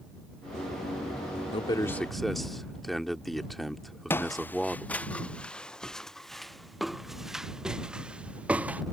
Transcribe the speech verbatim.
No better success attended the attempt of Nessavoado.